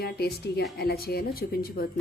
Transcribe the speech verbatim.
టేస్టీగా ఎలా చేయాలో చూపించబోతున్నాను.